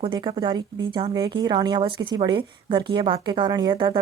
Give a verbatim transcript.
को देखकर पुजारी भी जान गए कि रानी अवश्य किसी बड़े घर की है। भाग के कारण यह दर